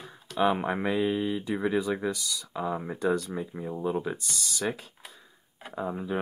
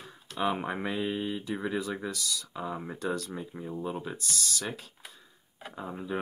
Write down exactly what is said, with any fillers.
Um, I may do videos like this. Um, it does make me a little bit sick. Um, doing